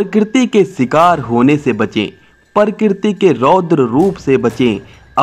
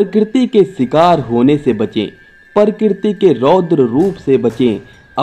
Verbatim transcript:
प्रकृति के शिकार होने से बचें, प्रकृति के रौद्र रूप से बचें।